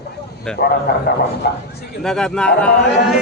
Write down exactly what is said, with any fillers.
Dagat Narang.